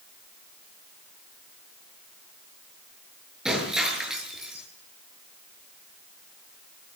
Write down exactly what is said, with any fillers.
(no speech)